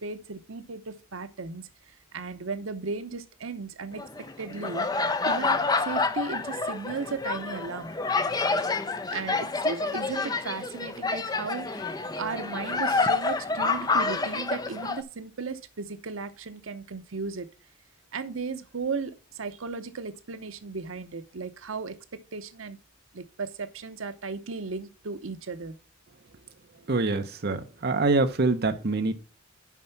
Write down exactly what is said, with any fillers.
repeats repetitive patterns, and when the brain just ends unexpectedly, alert safety, it just signals a tiny alarm. And still, isn't it fascinating like how our mind is so much tuned to routine that even the simplest physical action can confuse it? And there's whole psychological explanation behind it, like how expectation and like perceptions are tightly linked to each other. Oh yes, uh, I I have felt that many